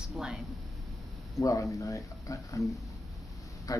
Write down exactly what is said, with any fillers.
explain? Well, I mean, I, I I'm I